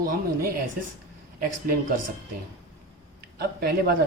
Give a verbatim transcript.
तो हम उन्हें ऐसे एक्सप्लेन कर सकते हैं। अब पहले बात